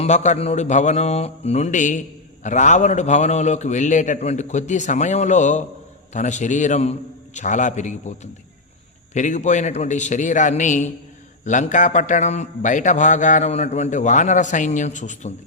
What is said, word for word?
కుంభకర్ణుడి భవనం నుండి రావణుడి భవనంలోకి వెళ్ళేటటువంటి కొద్ది సమయంలో తన శరీరం చాలా పెరిగిపోతుంది. పెరిగిపోయినటువంటి శరీరాన్ని లంకాపట్టణం బయట భాగాన ఉన్నటువంటి వానర సైన్యం చూస్తుంది.